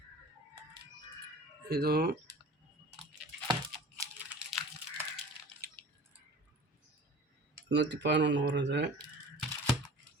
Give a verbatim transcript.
இதுவும் நூற்றி பதினொன்று வருது.